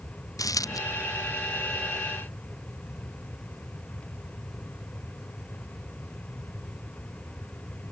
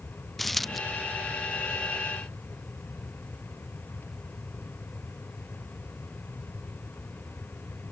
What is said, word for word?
(no speech)